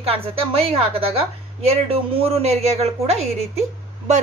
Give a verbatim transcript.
ಕಾಣಿಸುತ್ತೆ. ಮೈಗೆ ಹಾಕಿದಾಗ ಎರಡು ಮೂರು ನೆರಿಗೆಗಳು ಕೂಡ ಈ ರೀತಿ